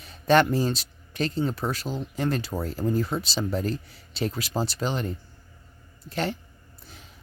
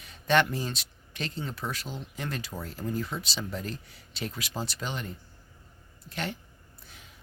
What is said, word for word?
That means taking a personal inventory. And when you hurt somebody, take responsibility. Okay?